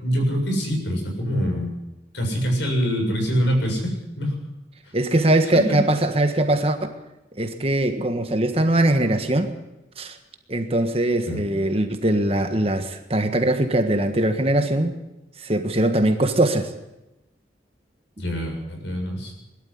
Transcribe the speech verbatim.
Yo creo que sí, pero está como casi casi al precio de una P C, ¿no? Es que sabes qué, qué ha pasado, ¿sabes qué ha pasado? Es que como salió esta nueva generación, entonces eh, el- de la- las tarjetas gráficas de la anterior generación se pusieron también costosas. Ya, ya no sé.